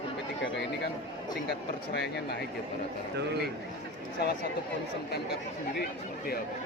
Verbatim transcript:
P tiga K ini kan tingkat perceraiannya naik ya rata-rata. Ini salah satu concern Pemkab sendiri seperti apa?